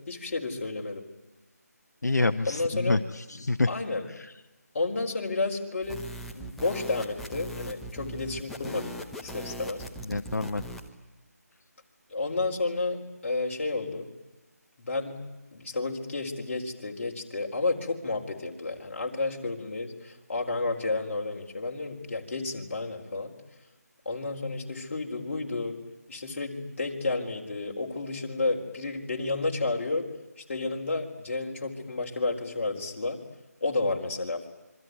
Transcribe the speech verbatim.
Hiçbir şey de söylemedim. İyi Ondan yapmışsın. sonra aynen. Ondan sonra birazcık böyle boş devam etti. Hani çok iletişim kurmadık ister istemez. Evet, normal. Ondan sonra e, şey oldu. Ben işte vakit geçti, geçti, geçti. Ama çok muhabbet yaptılar. Yani arkadaş grubundayız. Aa kanka bak Ceren de oradan geçiyor. Ben diyorum ya geçsin bana ne falan. Ondan sonra işte şuydu, buydu. İşte sürekli denk gelmeydi. Okul dışında biri beni yanına çağırıyor. İşte yanında Ceren'in çok yakın başka bir arkadaşı vardı Sıla. O da var mesela.